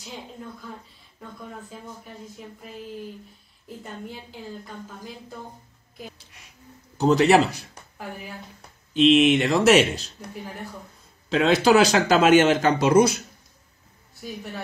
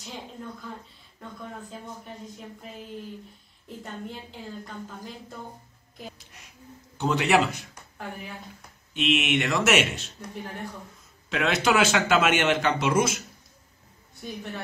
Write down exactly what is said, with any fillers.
nos, nos conocemos casi siempre y, y también en el campamento. Que... ¿Cómo te llamas? Adrián. ¿Y de dónde eres? De Pinalejo. ¿Pero esto no es Santa María del Campo Rus? Sí, pero...